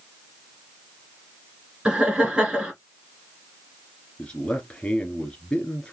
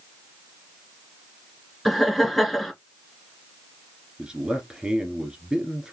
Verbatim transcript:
His left hand was bitten